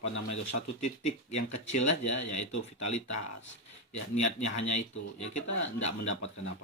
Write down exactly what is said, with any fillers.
apa namanya itu satu titik yang kecil aja, yaitu vitalitas. Ya niatnya hanya itu, ya kita tidak mendapatkan apa.